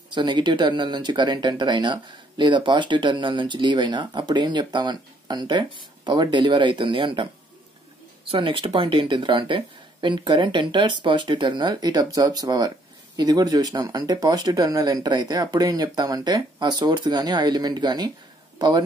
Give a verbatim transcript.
So negative terminal నుంచి current enter అయినా లేదా పాజిటివ్ టెర్మినల్ నుంచి లీవ్ అయినా అప్పుడు ఏం చెప్తాం అంటే పవర్ డెలివర్ అవుతుంది అంటాం. సో నెక్స్ట్ పాయింట్ ఏంటిదిరా అంటే when current enters positive terminal it absorbs power. ఇది కూడా చూసినాం. అంటే పాజిటివ్ టెర్మినల్ ఎంటర్ అయితే అప్పుడు ఏం చెప్తామంటే ఆ సోర్స్ గానీ ఆ ఎలిమెంట్ గానీ పవర్